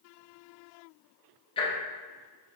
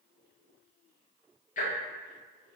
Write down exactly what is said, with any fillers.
(no speech)